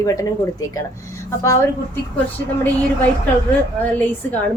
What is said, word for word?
ബട്ടണും കൊടുത്തേക്കാണ്. അപ്പോൾ ആ ഒരു കുർത്തിക്ക് കുറച്ച് നമ്മുടെ ഈ ഒരു വൈറ്റ് കളർ ലേസ് കാണും